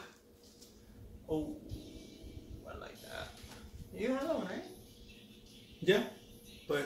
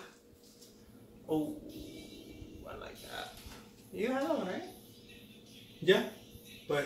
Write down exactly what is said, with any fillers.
Oh, I like that. You have that one, right? Yeah.